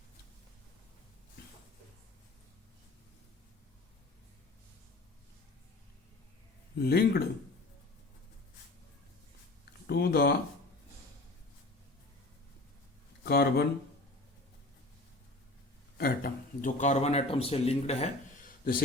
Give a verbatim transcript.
linked to the carbon atom, जो carbon atom से linked है,